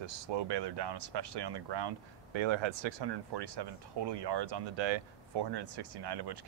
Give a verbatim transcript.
to slow Baylor down, especially on the ground. Baylor had six hundred forty-seven total yards on the day, four hundred sixty-nine of which